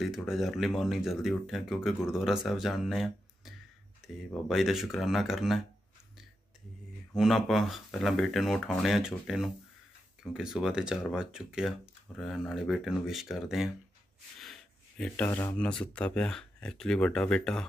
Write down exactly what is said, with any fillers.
थोड़ा जिहा early morning जल्दी उठिया क्योंकि गुरुद्वारा साहब जाने तो बाबा जी का शुकराना करना है। तो हुण आपां पहलां बेटे नूं उठाउणे आ छोटे नूं क्योंकि सुबह तो चार बज चुके आ और नाले बेटे नूं विश करते हैं। बेटा आराम नाल सुत्ता पिया। एक्चुअली बड़ा बेटा